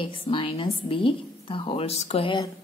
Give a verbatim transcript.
x minus b the whole square.